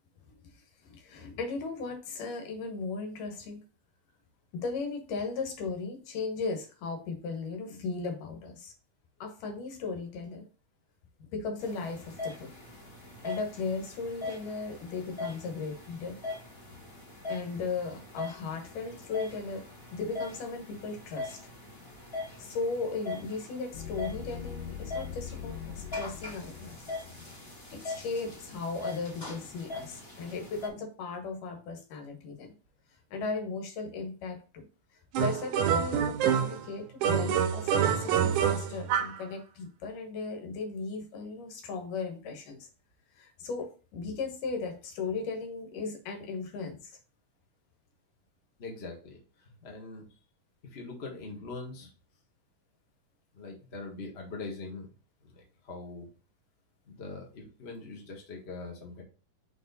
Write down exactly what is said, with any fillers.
And you know what's uh, even more interesting? The way we tell the story changes how people, you know, feel about us. A funny storyteller becomes the life of the book, and a clear storyteller they becomes a great reader, and uh, a heartfelt storyteller they become someone people trust. So uh, we see that storytelling is not just about expressing ideas. It shapes how other people see us, and it becomes a part of our personality then, and our emotional impact too. That's why the more we communicate, people often listen faster and connect deeper, and they, they leave uh, you know stronger impressions. So we can say that storytelling is an influence. Exactly. And if you look at influence, like there will be advertising, like how the if, even you just take uh, some kind.